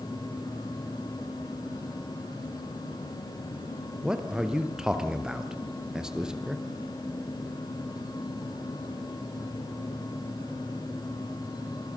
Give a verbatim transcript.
What are you talking about? Asked Lucifer.